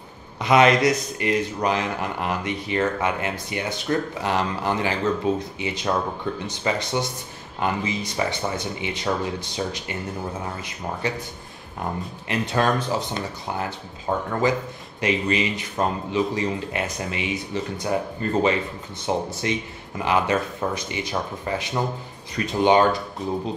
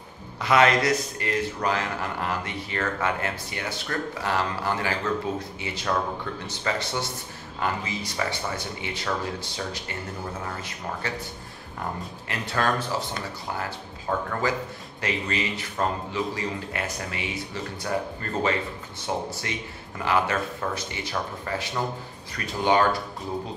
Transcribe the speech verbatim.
Hi, this is Ryan and Andy here at M C S Group. Um, Andy and I, we're both H R recruitment specialists, and we specialise in H R related search in the Northern Irish market. Um, in terms of some of the clients we partner with, they range from locally owned S M Es looking to move away from consultancy and add their first H R professional, through to large global